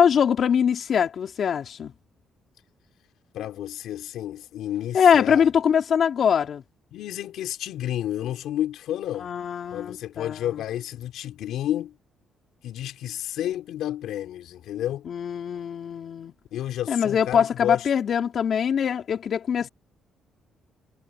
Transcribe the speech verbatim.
Qual jogo para me iniciar que você acha? Pra você, assim, É, para mim que eu iniciar. tô começando agora. Dizem que esse tigrinho, eu não sou muito fã, não. Mas Ah, você pode tá. jogar esse do tigrinho, que diz que sempre dá prêmios, entendeu? Hum. Eu já É, mas sou aí um eu cara posso que acabar gosta. perdendo também, né? Eu queria começar.